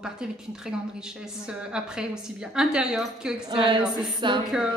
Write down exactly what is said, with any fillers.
repartez avec une très grande richesse euh, après, aussi bien intérieure que extérieure. Ouais, c'est ça. Donc, euh,